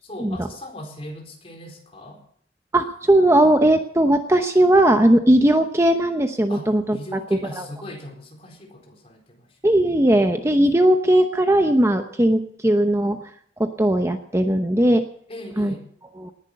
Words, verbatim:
そう、あずなんだ。さんは生物系ですか？あ、そうそう、えっと、私は、あの、医療系なんですよ、もとあ、もとのバック医療系、あ、グラウンド。すごい、じゃあ難しいことをされてましたいね。えいえいえ。で、医療系から今、研究のことをやってるんで、えあの、え、ええ